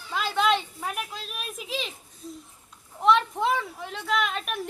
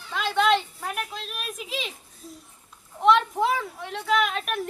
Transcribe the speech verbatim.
ভাই ভাই মানে কই যাইছি কি ওর ফোন ওই লোকা একটা